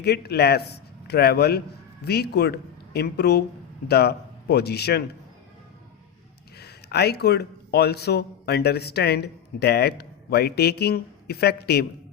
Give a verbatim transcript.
it less travel, we could improve the position. I could also understand that by taking effective